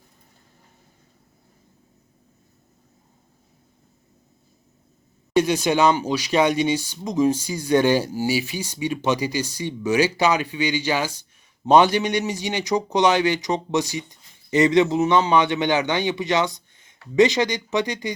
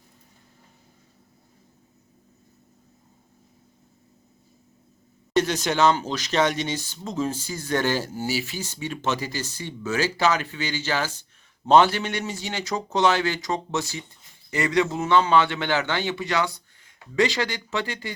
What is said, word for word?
Herkese selam, hoş geldiniz. Bugün sizlere nefis bir patatesli börek tarifi vereceğiz. Malzemelerimiz yine çok kolay ve çok basit. Evde bulunan malzemelerden yapacağız. beş adet patates